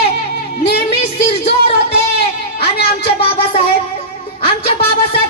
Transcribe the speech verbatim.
नेहमी सिरजोर होते आणि आमचे बाबासाहेब आमचे बाबासाहेब